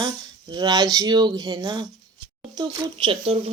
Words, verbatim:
राजयोग है ना, तो कुछ चतुर्भुज